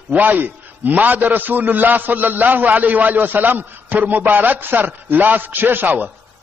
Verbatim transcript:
وایي ما د رسول الله صلی الله علیه و آله وسلم پر مبارک سر لاس کښېښاوه.